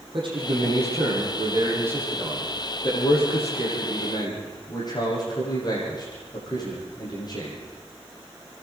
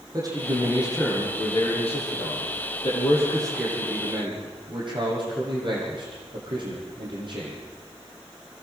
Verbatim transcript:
Let's begin in this term where there insisted on, that worth could scarcely be demanded, were Charles totally vanquished, a prisoner, and in chains.